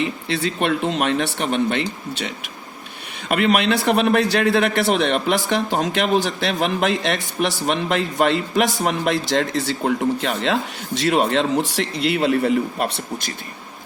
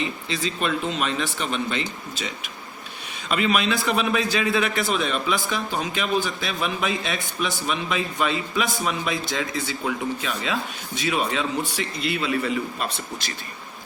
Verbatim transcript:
Is equal to minus का one by Z. अब ये माइनस का वन बाई जेड इधर कैसा हो जाएगा प्लस का, तो हम क्या बोल सकते हैं one by x plus one by Y plus one by Z is equal to में क्या आ गया जीरो आ गया। और मुझसे यही वाली वैल्यू आपसे पूछी थी।